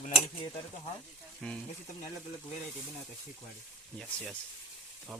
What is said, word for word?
બનાવી છે ત્યારે તો હા પછી તમને અલગ અલગ વેરાયટી બનાવતા શીખવાડી. Yes yes